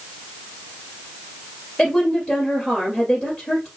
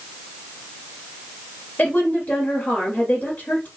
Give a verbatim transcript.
It wouldn't have done her harm had they dumped her